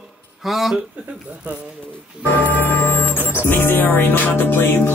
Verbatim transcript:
Huh? Me, they already know not to play.